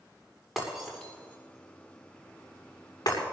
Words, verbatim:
(no speech)